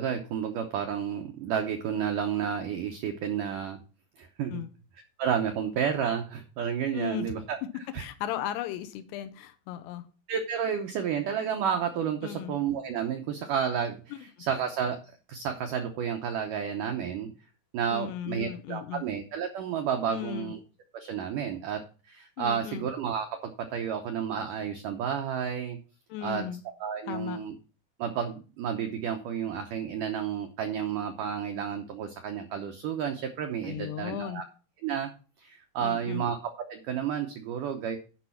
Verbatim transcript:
Ay, kumbaga parang lagi ko na lang na iisipin na Hmm. marami akong pera, parang ganyan, Hmm. 'di ba? Araw-araw iisipin, oo. Hindi, pero ibig sabihin talagang makakatulong 'to sa Hmm. pamumuhay namin kung sakalag Mm. sa kasa sa kasalukuyang kalagayan namin na mahirap Mhm, lang mm. kami, talagang mababagong Hmm. sitwasyon namin at, ah, siguro Mm. makakapagpatayo ako ng maayos na bahay at Hmm, saka tama. yung mapag mabibigyan ko yung aking ina ng kanyang mga pangangailangan tungkol sa kanyang kalusugan, siyempre may edad na rin ang Ayun. aking ina. Ah, yung mga Mm. kapatid ko naman siguro gay